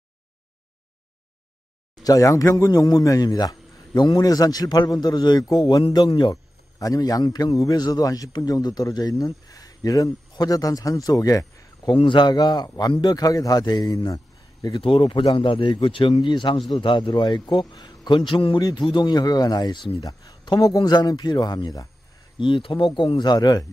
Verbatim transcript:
자, 양평군 용문면입니다. 용문에서 한 칠, 팔 분 떨어져 있고 원덕역 아니면 양평읍에서도 한 십 분 정도 떨어져 있는 이런 호젓한 산 속에 공사가 완벽하게 다 되어 있는, 이렇게 도로 포장 다 되어 있고 전기 상수도 다 들어와 있고 건축물이 두 동이 허가가 나 있습니다. 토목공사는 필요합니다. 이 토목공사를